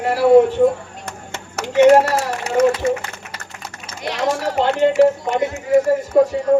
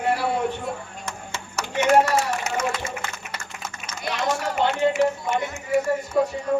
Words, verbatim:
అనవచ్చు, ఇంకేదైనా అనవచ్చు. Ramanna forty eight days forty six days తీసుకొచ్చిండు.